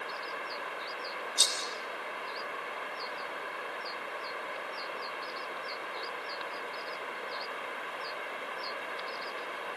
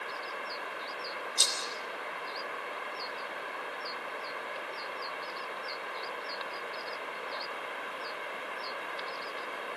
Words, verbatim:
(no speech)